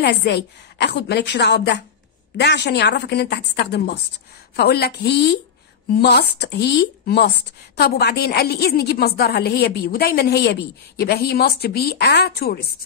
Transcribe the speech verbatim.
ازاي؟ اخد مالكش دعوه بده، ده عشان يعرفك ان انت هتستخدم must، فاقول لك he must he must. طب وبعدين قال لي اذ نجيب مصدرها اللي هي be، ودايما هي be، يبقى he must be a tourist.